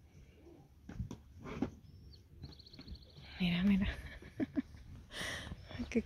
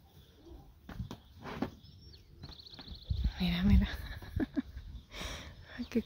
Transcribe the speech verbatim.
Mira, mira. Qué